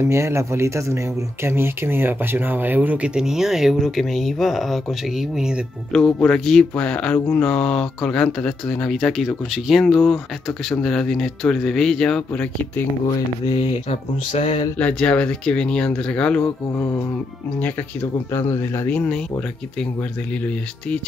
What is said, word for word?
También las bolitas de un euro, que a mí es que me apasionaba. Euro que tenía, euro que me iba a conseguir Winnie the Pooh. Luego por aquí pues algunos colgantes de estos de Navidad que he ido consiguiendo. Estos que son de la Disney Store de Bella. Por aquí tengo el de Rapunzel. Las llaves que venían de regalo con muñecas que he ido comprando de la Disney. Por aquí tengo el de Lilo y Stitch.